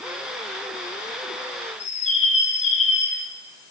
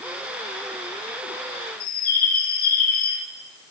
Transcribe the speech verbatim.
(no speech)